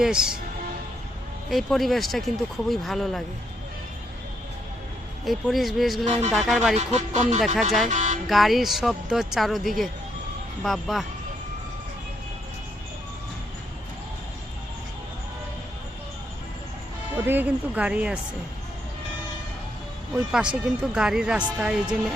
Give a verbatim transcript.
বেশ এই পরিবেশটা কিন্তু খুবই ভালো লাগে। এই পরিবেশগুলো ঢাকার বাড়ি খুব কম দেখা যায়, গাড়ির শব্দ চারদিকে, বাবা ওদিকে কিন্তু গাড়ি আছে, ওই পাশে কিন্তু গাড়ির রাস্তা, এই জন্য